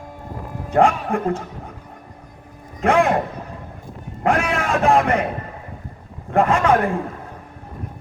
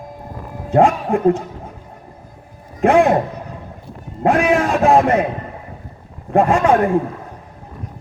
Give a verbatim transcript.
जात ने पूछा, क्यों मर्यादा में रहम नहीं?